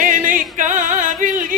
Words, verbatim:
காவில்